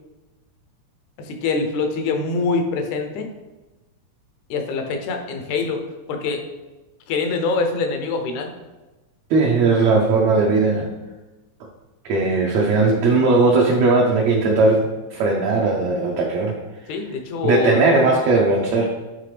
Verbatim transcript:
Así que el float sigue muy presente y hasta la fecha en Halo, porque queriendo o no es el enemigo final. Sí, es la forma de vida que pues, al final de uno u otro siempre van a tener que intentar frenar, a, a atacar. Sí, de hecho... Detener más que vencer.